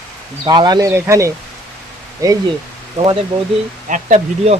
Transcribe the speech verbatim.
দালানের এখানে এই যে তোমাদের বৌদি একটা ভিডিও